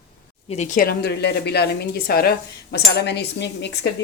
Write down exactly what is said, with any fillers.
ये देखिए अल्हम्दुलिल्लाह रब्बिल आलमीन, ये सारा मसाला मैंने इसमें मिक्स कर दिया।